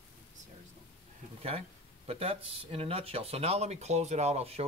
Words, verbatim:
Sarah's not. Okay, but that's in a nutshell. So now let me close it out. I'll show